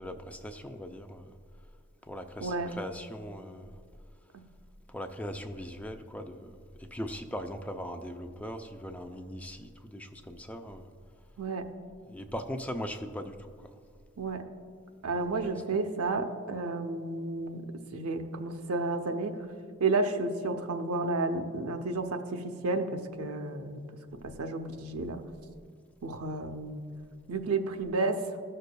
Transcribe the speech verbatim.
de la prestation, on va dire, pour la cré- ouais. création, euh, pour la création visuelle, quoi. De... Et puis aussi, par exemple, avoir un développeur s'ils veulent un mini-site ou des choses comme ça. Euh... Ouais. Et par contre, ça, moi, je fais pas du tout, quoi. Ouais. Alors moi, je fais ça. Euh, j'ai commencé ces dernières années. Et là, je suis aussi en train de voir la, l'intelligence artificielle parce que parce que passage obligé là. Pour, euh, vu que les prix baissent.